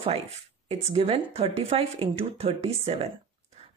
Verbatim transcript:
five. It's given thirty-five into thirty-seven.